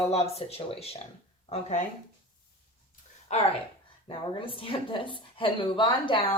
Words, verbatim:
a love situation, okay? All right, now we're going to stamp this and move on down.